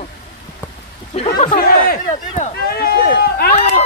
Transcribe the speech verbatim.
때려 때려.